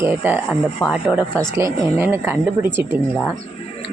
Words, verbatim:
கேட்ட அந்த பாட்டோட ஃபர்ஸ்ட் லைன் என்னென்னு கண்டுபிடிச்சிட்டிங்களா?